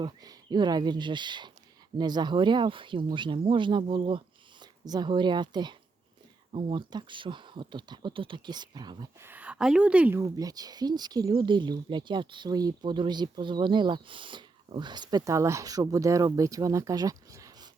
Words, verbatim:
Юра, він же ж не загоряв, йому ж не можна було загоряти. От, так що ото, ото такі справи. А люди люблять, фінські люди люблять. Я своїй подрузі позвонила, спитала, що буде робити. Вона каже,